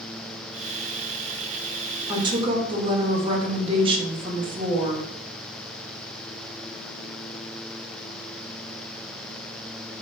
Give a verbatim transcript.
I took up the letter of recommendation from the floor.